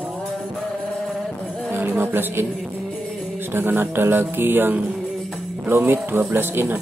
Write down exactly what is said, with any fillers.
yang lima belas in, sedangkan ada lagi yang low mid dua belas in.